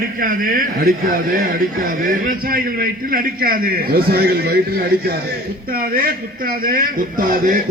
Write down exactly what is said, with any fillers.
அடிக்காதே அடிக்காதே அடிக்காதே விவசாயிகள் வயிற்றில் அடிக்காதே விவசாயிகள் வயிற்றில் அடிக்காதே குத்தாதே குத்தாதே குத்தாதே